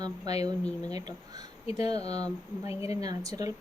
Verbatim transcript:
Bio Neem കേട്ടോ. ഇത് ഭയങ്കര നാച്ചുറൽ